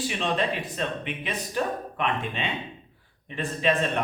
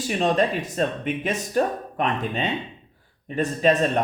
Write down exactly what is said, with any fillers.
You know that it's the biggest continent. It is it has a